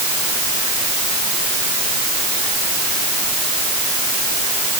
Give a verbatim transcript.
(no speech)